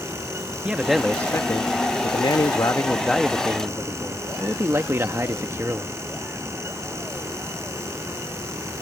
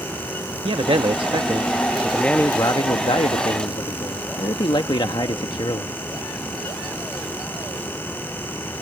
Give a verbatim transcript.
He evidently expected that the man he was robbing would value the thing he was looking for, and would be likely to hide it securely.